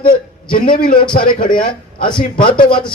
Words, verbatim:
ਜਿੰਨੇ ਵੀ ਲੋਕ ਸਾਰੇ ਖੜੇ ਆ, ਅਸੀਂ ਵੱਧ ਤੋਂ ਵੱਧ